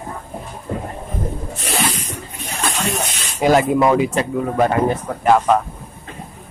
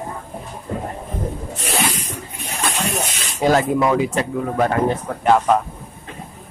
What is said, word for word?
Ini lagi mau dicek dulu barangnya seperti apa.